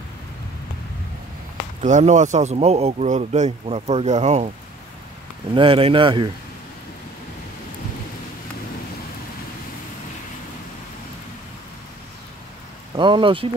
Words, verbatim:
Cause I know I saw some more okra the other day when I first got home. And now it ain't out here. I don't know, she